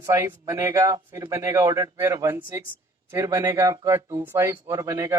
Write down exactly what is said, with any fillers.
five बनेगा, फिर बनेगा ऑर्डर्ड पेयर वन सिक्स, फिर बनेगा आपका टू फाइव और बनेगा